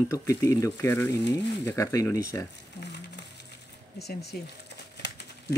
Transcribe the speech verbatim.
Untuk P T Indocare ini Jakarta Indonesia. Hmm. Lisensi.